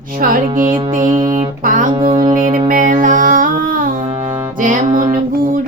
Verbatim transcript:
স্বর্গেতে পাগলের মেলা, যেমন গুরু